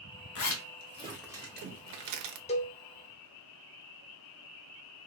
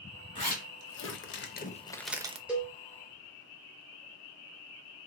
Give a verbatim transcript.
(no speech)